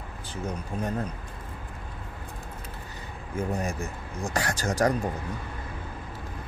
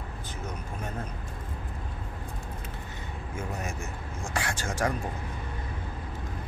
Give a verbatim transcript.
지금 보면은 요런 애들 이거 다 제가 자른 거거든요.